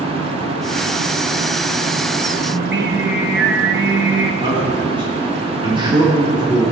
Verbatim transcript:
Otherwise, I'm sure